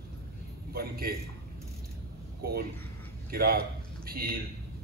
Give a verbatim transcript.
बन के कोल, किरात, फील,